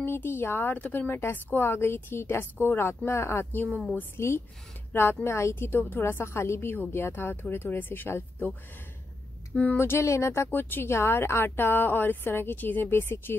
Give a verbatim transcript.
नहीं थी यार, तो फिर मैं टेस्को आ गई थी। टेस्को रात में आती हूँ मैं मोस्टली, रात में आई थी तो थोड़ा सा खाली भी हो गया था थोड़े थोड़े से शेल्फ। तो मुझे लेना था कुछ यार आटा और इस तरह की चीज़ें, बेसिक चीज़